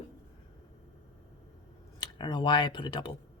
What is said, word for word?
I don't know why I put a double